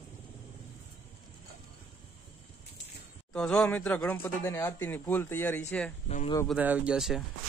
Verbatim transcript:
તો જો મિત્રો ગણપતિ દાદાની આરતીની ફૂલ તૈયારી છે. આમ જો બધા આવી ગયા છે.